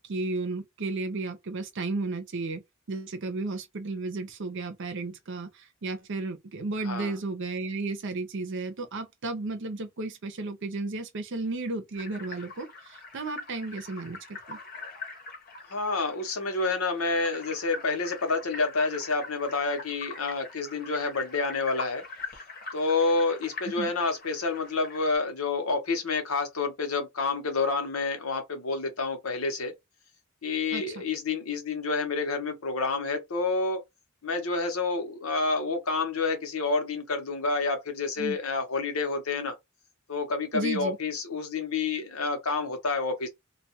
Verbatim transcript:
कि उनके लिए भी आपके पास टाइम होना चाहिए। जैसे कभी हॉस्पिटल विज़िट्स हो गया पेरेंट्स का या फिर क हाँ। बर्थडेज़ हो गए या ये सारी चीज़ें हैं, तो आप तब मतलब जब कोई स्पेशल ओकेजन्स या स्पेशल नीड होती है घर वालों को, तब आप टाइम कैसे मैनेज करते हो? हाँ, उस समय जो है ना मैं जैसे पहले से पता चल जाता है, जैसे आपने बताया कि अ, किस दिन जो है बर्थडे आने वाला है। तो इस पे जो है ना स्पेशल मतलब अ, जो ऑफ़िस में ख़ास तौर पे जब काम के दौरान मैं वहाँ पे बोल देता हूँ पहले से कि अच्छा, इस दिन इस दिन जो है मेरे घर में प्रोग्राम है, तो मैं जो है सो अ, वो काम जो है किसी और दिन कर दूँगा या फिर जैसे हुँ। अ, हॉलिडे होते हैं ना, तो कभी-कभी जी, जी। ऑफ़िस उस दिन भी अ, काम होता है ऑफ़िस